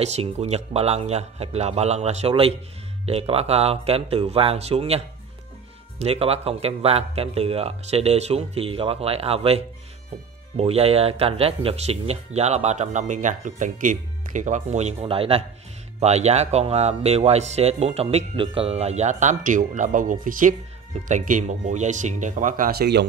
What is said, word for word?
xỉn của Nhật ba lăng nha, hoặc là ba lăng ra số ly để các bác uh, kém từ vang xuống nha. Nếu các bác không kém vang, kém từ uh, xê đê xuống thì các bác lấy a vê. Bộ dây uh, Canret Nhật xịn nha, giá là ba trăm năm mươi ngàn, được tặng kìm khi các bác mua những con đẩy này. Và giá con uh, bê i xê ét bốn trăm X được uh, là giá tám triệu, đã bao gồm phí ship, được tặng kìm một bộ dây xịn để các bác uh, sử dụng.